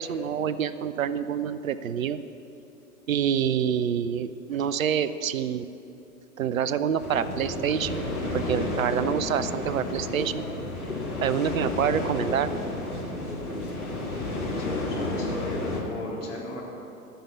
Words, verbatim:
eso no volví a encontrar ninguno entretenido. Y no sé si tendrás alguno para PlayStation, porque la verdad me gusta bastante jugar PlayStation. ¿Alguno que me pueda recomendar?